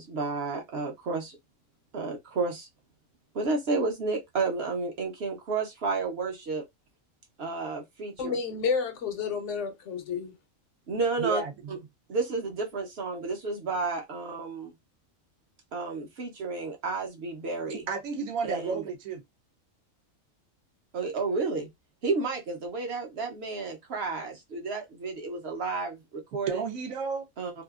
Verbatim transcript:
by uh, Cross, uh, Cross, what did I say was Nick? Uh, I mean, and Kim, Crossfire Worship uh, feature. I mean, Miracles, Little Miracles, dude. No, no, yeah. This is a different song, but this was by um, um, featuring Osby Berry. I think he's the one that and, wrote it too. Oh, oh, really? He might, because the way that that man cries through that video, it was a live recording. Don't he though? Um,